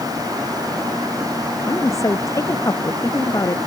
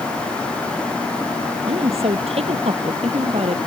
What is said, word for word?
I am so taken up with thinking about it.